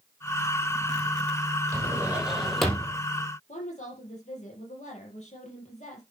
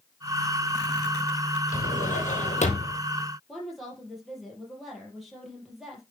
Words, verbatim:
One result of this visit was a letter which showed him possessed